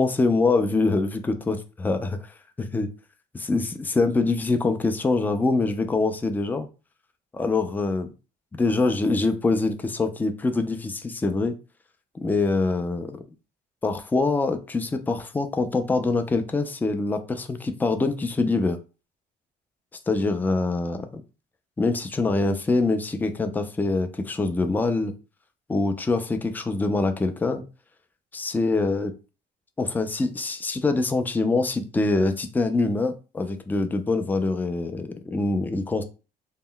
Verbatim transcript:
C'est moi, vu, vu que toi, t'as- c'est c'est un peu difficile comme question, j'avoue, mais je vais commencer déjà. Alors, euh, déjà, j'ai j'ai posé une question qui est plutôt difficile, c'est vrai, mais euh, parfois, tu sais, parfois, quand on pardonne à quelqu'un, c'est la personne qui pardonne qui se libère. C'est-à-dire, euh, même si tu n'as rien fait, même si quelqu'un t'a fait euh, quelque chose de mal, ou tu as fait quelque chose de mal à quelqu'un, c'est euh, enfin, si, si, si tu as des sentiments, si tu es, si t'es un humain avec de, de bonnes valeurs et une, une, cons-